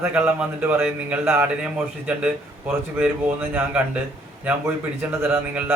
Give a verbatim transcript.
കള്ളം വന്നിട്ട് പറയും നിങ്ങളുടെ ആടിനെ മോഷ്ടിച്ചുകൊണ്ട് കുറച്ച് പേര് പോകുന്നത് ഞാൻ കണ്ട്, ഞാൻ പോയി പിടിച്ചോണ്ട് തരാം, നിങ്ങളുടെ